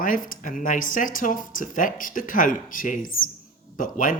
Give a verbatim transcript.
arrived and they set off to fetch the coaches. But when